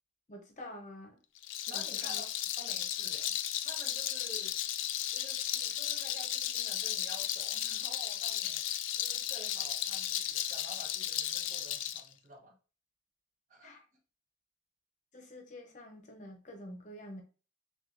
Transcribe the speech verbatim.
我知道啊。然后你看都都没事哎，他们就是就是就是开开心心的跟你要走，然后当你就是睡好他们自己的觉，然后把自己的人生过得很好，你知道吗？这世界上真的各种各样的